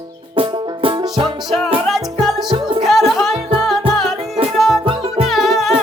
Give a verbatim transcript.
সংসার